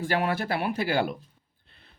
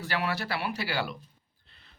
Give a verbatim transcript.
যেমন আছে তেমন থেকে গেল।